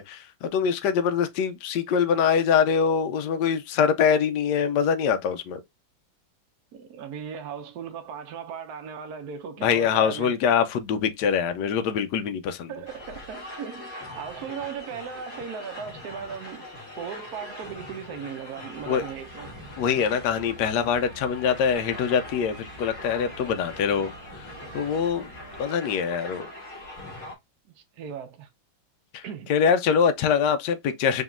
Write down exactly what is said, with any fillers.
हाँ, तुम इसका जबरदस्ती सीक्वल बनाए जा रहे हो, उसमें कोई सर पैर ही नहीं है, मजा नहीं आता उसमें। अभी ये हाउसफुल का पांचवा पार्ट आने वाला है, देखो क्या भाई होता है अभी। हाउसफुल क्या फुद्दू पिक्चर है यार, मेरे को तो बिल्कुल भी नहीं पसंद है। हाउसफुल का मुझे पहला सही लगा था, उसके बाद हम फोर्थ पार्ट तो बिल्कुल ही सही नहीं लगा, वो मजा नहीं आई इतना। वही है ना कहानी, पहला पार्ट अच्छा बन जाता है, हिट हो जाती है, फिर को लगता है अरे अब तो बनाते रहो, तो वो मजा नहीं है यार वो। सही बात है। खैर यार चलो, अच्छा लगा आपसे पिक्चर